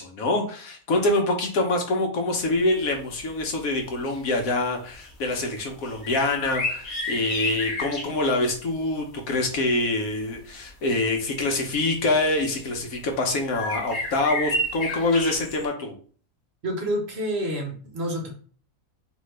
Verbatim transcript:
¿no? Cuéntame un poquito más cómo, cómo se vive la emoción, eso de, de Colombia ya, de la selección colombiana, eh, cómo, cómo la ves tú, ¿tú crees que eh, si clasifica y si clasifica pasen a, a octavos? ¿Cómo, cómo ves ese tema tú? Yo creo que nosotros